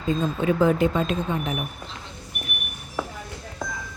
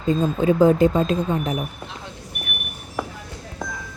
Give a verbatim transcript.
ഷോപ്പിങ്ങും ഒരു ബർത്ത്ഡേ പാർട്ടിയൊക്കെ കണ്ടല്ലോ.